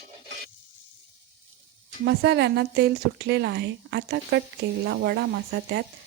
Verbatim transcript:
मसाल्यांना तेल सुटलेलं आहे. आता कट केलेला वडा मासा त्यात